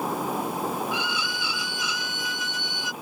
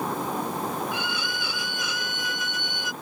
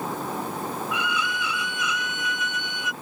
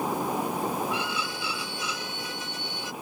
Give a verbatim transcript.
(no speech)